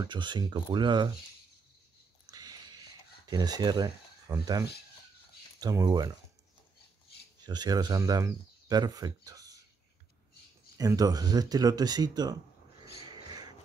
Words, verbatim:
ocho punto cinco pulgadas, tiene cierre frontal, está muy bueno, los cierres andan perfectos. Entonces este lotecito